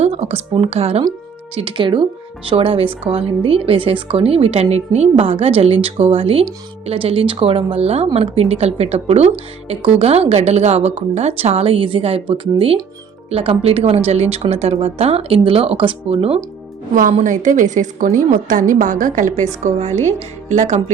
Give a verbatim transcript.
ఒక స్పూన్ కారం, చిటికెడు సోడా వేసుకోవాలండి. వేసేసుకొని వీటన్నిటిని బాగా జల్లించుకోవాలి. ఇలా జల్లించుకోవడం వల్ల మనకు పిండి కలిపేటప్పుడు ఎక్కువగా గడ్డలుగా అవ్వకుండా చాలా ఈజీగా అయిపోతుంది. ఇలా కంప్లీట్గా మనం జల్లించుకున్న తర్వాత ఇందులో ఒక స్పూను వామునైతే వేసేసుకొని మొత్తాన్ని బాగా కలిపేసుకోవాలి. ఇలా కంప్లీట్